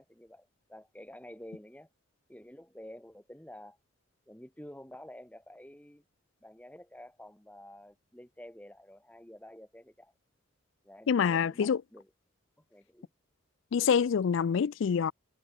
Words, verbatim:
sẽ như vậy. Và kể cả ngày về nữa nhé, ví dụ như lúc về em cũng phải tính là gần như trưa hôm đó là em đã phải bàn giao hết tất cả các phòng và lên xe về lại rồi, hai giờ ba giờ xe sẽ chạy. Nhưng mà ví dụ đi xe giường nằm ấy thì